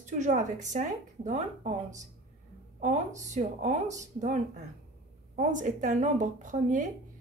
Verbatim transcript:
Toujours avec cinq, donne onze. onze sur onze donne un. onze est un nombre premier